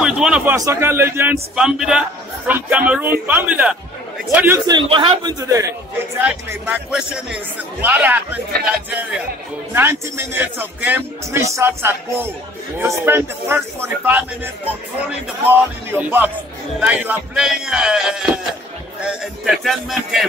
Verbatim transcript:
With one of our soccer legends, Bambida from Cameroon. Bambida, exactly. What do you think? What happened today? Exactly. My question is, what happened to Nigeria? ninety minutes of game, three shots at goal. Whoa. You spend the first forty-five minutes controlling the ball in your box, like you are playing an entertainment game.